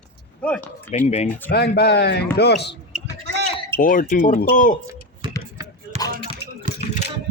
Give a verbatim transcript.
Bang, bang. Bang, bang. Dos. four two. four two.